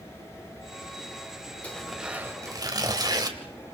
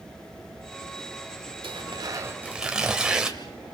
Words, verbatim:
(no speech)